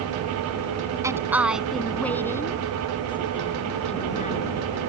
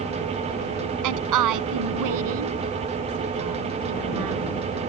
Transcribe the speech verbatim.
And I've been waiting.